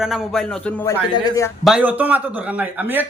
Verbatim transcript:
না মোবাইল নতুন মোবাইল কি লাগে দিয়া ভাই অত মাত্র দরকার নাই আমি